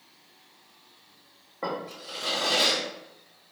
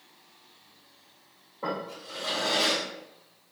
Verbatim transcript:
(no speech)